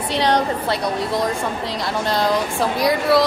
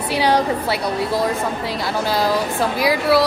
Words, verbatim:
casino because it's like illegal or something. I don't know. Some weird rule.